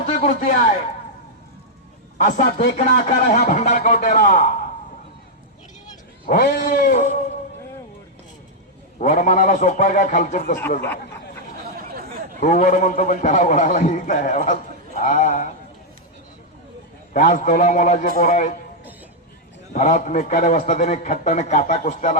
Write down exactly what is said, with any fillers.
कृती आहे असा देखणा आकार ह्या भंडारकवट्याला हो वडमानाला सोपाय का खालचेच असलं जा तो वड म्हणतो पण त्याला वडायला येत नाही हा त्याच तोला मोलाचे पोरं आहेत घरात मेकाडे वाजता त्याने खट्टाने काटा कुस्त्याला